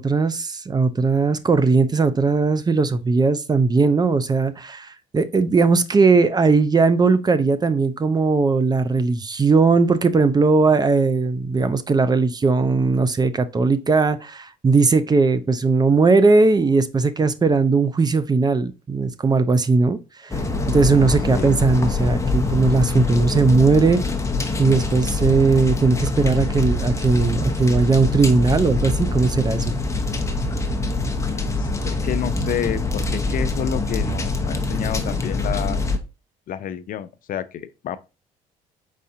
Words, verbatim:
otras, a otras corrientes, a otras filosofías también, ¿no? O sea, eh, eh, digamos que ahí ya involucraría también como la religión, porque por ejemplo, eh, digamos que la religión, no sé, católica dice que pues uno muere y después se queda esperando un juicio final, es como algo así, ¿no? Entonces uno se queda pensando, o sea, que como el asunto uno se muere y después eh, tiene que esperar a que, a que, a que vaya a un tribunal o algo así, ¿cómo será eso? Es que no sé, porque es que eso es lo que nos ha enseñado también la, la religión. O sea que, vamos,